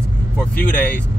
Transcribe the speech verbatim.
for a few days,